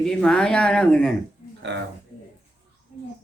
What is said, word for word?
ที่หมายานั่งกันนั่น